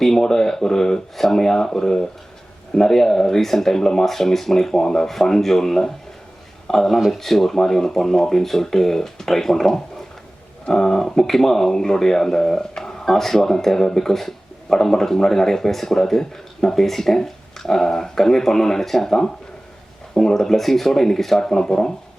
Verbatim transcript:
டீமோட ஒரு செம்மையாக ஒரு நிறையா ரீசெண்ட் டைமில் மாஸ்டரை மிஸ் பண்ணியிருப்போம் அந்த ஃபன் ஜோனில். அதெல்லாம் வச்சு ஒரு மாதிரி ஒன்று பண்ணோம் அப்படின்னு சொல்லிட்டு ட்ரை பண்ணுறோம். முக்கியமாக உங்களுடைய அந்த ஆசீர்வாதம் தேவை. பிகாஸ் படம் பண்ணுறதுக்கு முன்னாடி நிறைய பேசக்கூடாது, நான் பேசிட்டேன், கன்வே பண்ணணும்னு நினச்சேன். அதான் உங்களோட பிளெஸிங்ஸோடு இன்றைக்கி ஸ்டார்ட் பண்ண போகிறோம்.